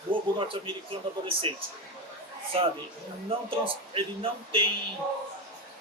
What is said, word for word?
bobo norte-americano adolescente, sabe? Não trans, ele não tem